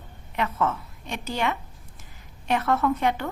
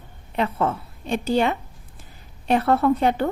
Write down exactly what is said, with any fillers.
এশ এতিয়া এশ সংখ্যাটো